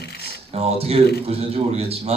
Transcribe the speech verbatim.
어, 어떻게 보셨는지 모르겠지만